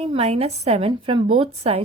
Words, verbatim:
minus seven from both sides.